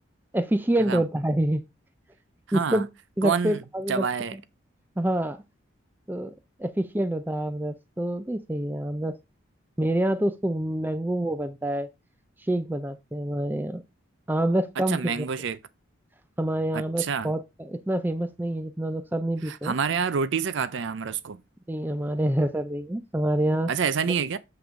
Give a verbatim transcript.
है एफिशिएंट ना? होता है। इसको हाँ, कौन रखते आगे रखते। चबाए। हाँ, तो एफिशिएंट होता है आमरस, तो भी सही है आमरस। मेरे यहाँ तो उसको मैंगो वो बनता है, शेक बनाते हैं हमारे यहाँ। आमरस कम अच्छा, मैंगो फेमस है शेक। हमारे यहाँ, आमरस अच्छा, बहुत इतना फेमस नहीं है, जितना लोग सब नहीं पीते हैं। हमारे यहाँ रोटी से खाते हैं आमरस को। नहीं, हमारे यहाँ ऐसा नहीं है, हमारे यहाँ अच्छा, ऐसा नहीं है क्या?